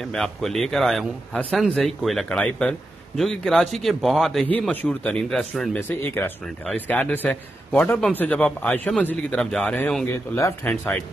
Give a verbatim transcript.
मैं आपको लेकर आया हूं हसन जई कोयला कढ़ाई पर, जो कि कराची के बहुत ही मशहूर तरीन रेस्टोरेंट में से एक रेस्टोरेंट है। और इसका एड्रेस है वाटर पंप से जब आप आयशा मंजिल की तरफ जा रहे होंगे तो लेफ्ट हैंड साइड